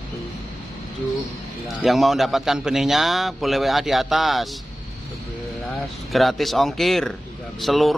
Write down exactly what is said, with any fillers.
tujuh, yang mau mendapatkan benihnya boleh W A di atas. sebelas, gratis ongkir seluruh